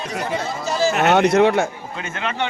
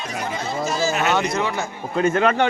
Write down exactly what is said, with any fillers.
డిసర్ కొట్ల ఒక్క డిసర్ కొట్ల